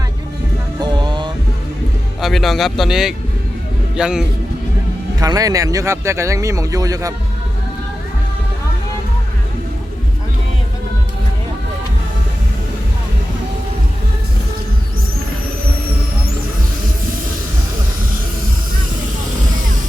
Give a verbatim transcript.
โอ้อาพี่น้องครับตอนนี้ยังขังในแน่นอยู่ครับแต่ก็ยังมีหม่องอยู่อยู่ครับ